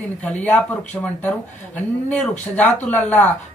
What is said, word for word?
దీన్ని కలియాప వృక్షం అంటారు. అన్ని వృక్ష జాతులల్లా